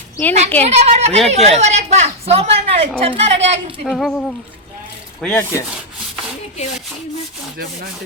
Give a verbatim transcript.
ಏನಕ್ಕೆ ಬಾ ಸೋಮವಾರ ನಾಳೆ ಚೆನ್ನಾಗಿ ರೆಡಿ ಆಗಿರ್ತೀನಿ ಕುಯ್ಯಕ್ಕೆ